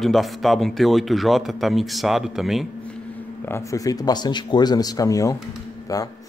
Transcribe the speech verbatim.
Da Tabum T oito J tá mixado também, tá? Foi feito bastante coisa nesse caminhão, tá?